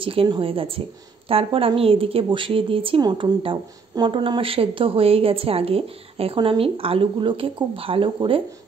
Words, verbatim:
Chicken হয়ে গেছে। তারপর আমি এদিকে বসিয়ে দিয়েছি মটনটাও। মটন আমার সেদ্ধ হয়েই গেছে আগে। এখন আমি আলুগুলোকে খুব ভালো করে